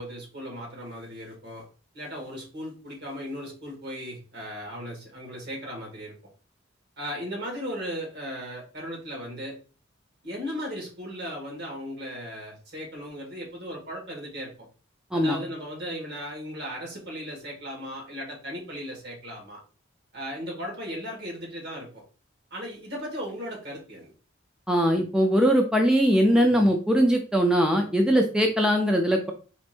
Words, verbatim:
போது ஸ்கூல்ல மாத்துற மாதிரி இருக்கும். இல்லாட்டா ஒரு ஸ்கூல் புடிக்காம இன்னொரு ஸ்கூல் போய் அ அவன ஸ் அவங்கள சேர்க்கிற மாதிரி இருக்கும். அ இந்த மாதிரி ஒரு அ தருணத்தில வந்து, என்ன மாதிரி ஸ்கூல்ல வந்து அவங்கள சேர்க்கணுங்கிறது எப்போதும் ஒரு குழப்பம் இருந்துட்டே இருக்கும். ஆமா. அதாவது நம்ம வந்து இவன இவங்கள அரசு பள்ளியில சேர்க்கலாமா? இல்லாட்டா தனி பள்ளியில சேர்க்கலாமா? அ இந்த குழப்பம் எல்லாருக்கும் இருந்துட்டே தான் இருக்கும். ஆனா இத பத்தி உங்களோட கருத்து என்ன? ஆ இப்போ ஒரு ஒரு பள்ளியும் என்னன்னு நம்ம புரிஞ்சுக்கிட்டோம்னா, எதுல சேர்க்கலாங்கிறதுல